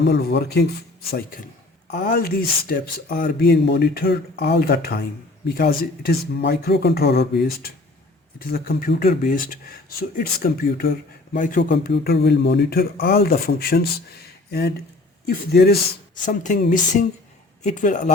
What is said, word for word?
normal working cycle. All these steps are being monitored all the time because it is microcontroller based. It is a computer based, so its computer, microcomputer will monitor all the functions, and if there is something missing, it will allow